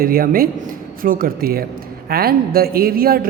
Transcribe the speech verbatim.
Area में flow करती है। And the area